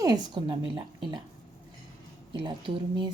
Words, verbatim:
వేసుకుందాం. ఇలా ఇలా ఇలా తురిమేసి